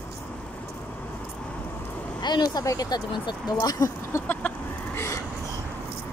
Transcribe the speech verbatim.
Ayun, sabay kita diman sa gawa.